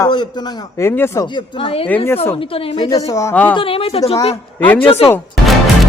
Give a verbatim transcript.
ఏం చేస్తావు ఏం చేస్తావు ఏం చేస్తావు